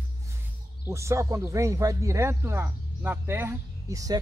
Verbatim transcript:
O sol, quando vem, vai direto na, na terra e seca.